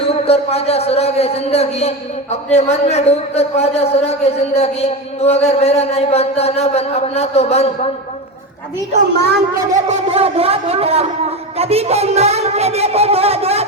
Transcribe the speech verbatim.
डूब कर पाजा सुरागे जिंदगी, अपने मन में डूब कर पाजा सुरागे जिंदगी, तू अगर मेरा नहीं बनता ना बन अपना तो बन। कभी तो मांग के देखो दो दो की तरफ, कभी तो मांग के देखो दो दो